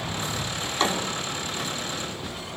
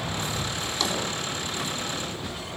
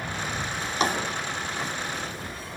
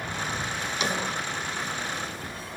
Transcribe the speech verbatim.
(no speech)